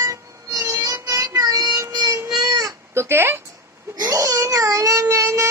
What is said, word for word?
Tuh, oke?